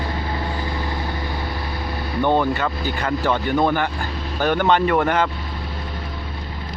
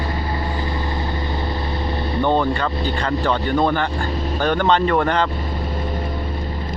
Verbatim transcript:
โน่นครับอีกคันจอดอยู่โน่นฮะเติมน้ำมันอยู่นะครับ